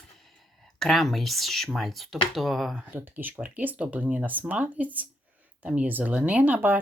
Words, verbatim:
крамель з шмальцю. Тобто тут такі шкварки, стоплені на смалець. Там є зеленина,